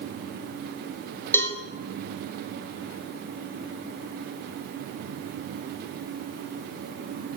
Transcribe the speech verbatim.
(no speech)